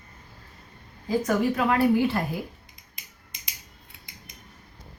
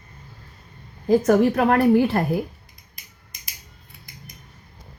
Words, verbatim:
हे चवीप्रमाणे मीठ आहे.